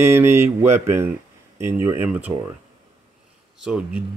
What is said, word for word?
any weapon in your inventory. So you